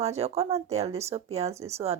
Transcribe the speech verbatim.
ভাজি অকণমান তেল দিছোঁ, পিঁয়াজ দিছোঁ,